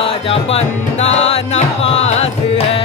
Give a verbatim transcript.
पंदा नपास है।